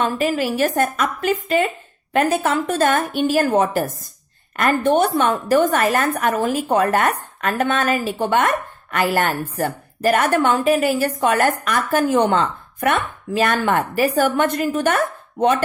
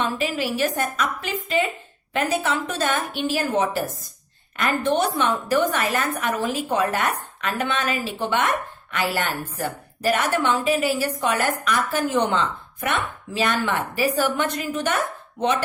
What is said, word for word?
mountain ranges are uplifted when they come to the Indian waters. And those, those islands are only called as Andaman and Nicobar Islands. There are the mountain ranges called as Akanyoma from Myanmar. They submerged into the water